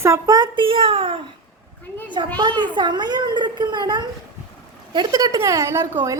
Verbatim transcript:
சப்பாத்தியா? சப்பாத்தி செமையா வந்திருக்கு மேடம். எடுத்துக்கட்டுங்க எல்லாருக்கும்.